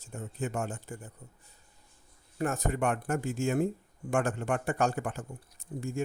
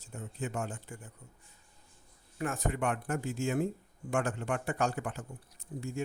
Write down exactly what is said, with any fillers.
দেখো কে বার্ড আঁকতে, দেখো না সরি বার্ড না বিদি, আমি বার্ড আঁকলে বার্ডটা কালকে পাঠাবো, বিদি